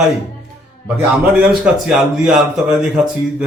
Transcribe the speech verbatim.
বাকি আমরা নিরামিষ খাচ্ছি, আলু দিয়ে আলু তরকারি দিয়ে খাচ্ছি।